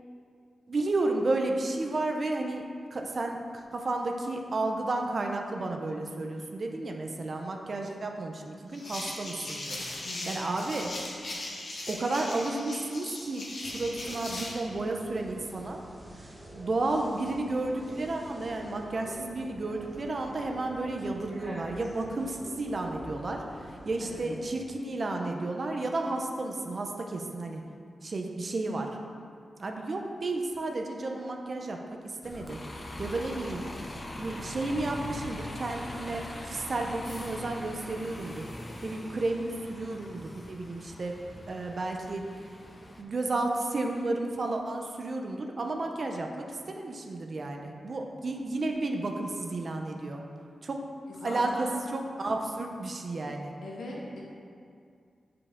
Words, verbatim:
biliyorum böyle bir şey var ve hani sen kafandaki algıdan kaynaklı bana böyle söylüyorsun dedin ya, mesela makyaj yapmamışım iki gün, hasta mısın? Yani abi o kadar alışmışsınız ki suratına bir ton boya süren insana, doğal birini gördükleri anda, yani makyajsız birini gördükleri anda hemen böyle yadırgıyorlar. Ya bakımsız ilan ediyorlar, ya işte çirkin ilan ediyorlar, ya da hasta mısın? Hasta kesin, hani şey bir şey var. Abi yok, değil, sadece canım makyaj yapmak istemedi. Ya da ne bileyim, şeyimi yapmışımdır, kendimle kişisel bakımına özen gösteriyorumdur. Ne bileyim, kremimi sürüyorumdur, ne bileyim işte e, belki gözaltı serumlarımı falan sürüyorumdur. Ama makyaj yapmak istememişimdir yani. Bu yine beni bakımsız ilan ediyor. Çok alakasız, çok absürt bir şey yani. Evet.